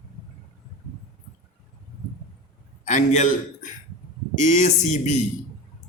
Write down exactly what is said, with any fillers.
angle A C B